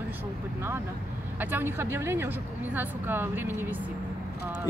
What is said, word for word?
Решил, хоть надо. Хотя у них объявление уже не знаю сколько времени висит.